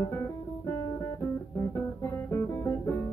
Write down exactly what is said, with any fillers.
(no speech)